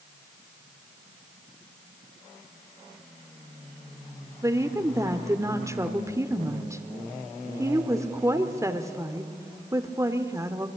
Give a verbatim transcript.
But even that did not trouble Peter much. He was quite satisfied with what he had already.